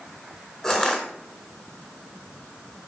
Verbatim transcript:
(no speech)